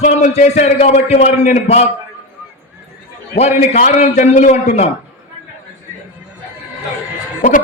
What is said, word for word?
కాములు చేశారు కాబట్టి వారిని నేను బా వారిని కారణ జన్ములు అంటున్నాను. ఒక